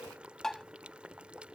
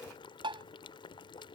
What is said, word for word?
(no speech)